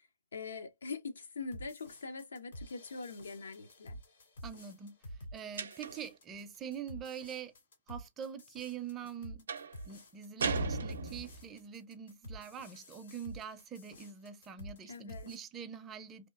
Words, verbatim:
Eee, ikisini de çok seve seve tüketiyorum genellikle. Anladım. Eee, peki, eee, senin böyle haftalık yayınlanan diziler içinde keyifle izlediğin diziler var mı? İşte, "O gün gelse de izlesem." ya da, işte, "Bütün Evet. işlerini halledip